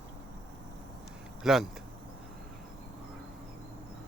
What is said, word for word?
Гляньте.